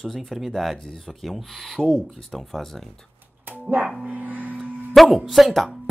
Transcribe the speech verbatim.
suas enfermidades. Isso aqui é um show que estão fazendo. Vamos, senta!